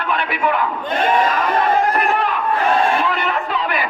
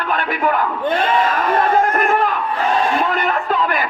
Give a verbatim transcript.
মনে রাখতে হবে।